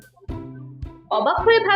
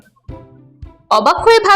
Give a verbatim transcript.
অবাক হয়ে